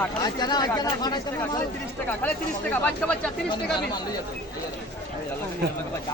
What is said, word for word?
তিরিশ টাকা তিরিশ টাকা বাচ্চা বাচ্চা তিরিশ টাকা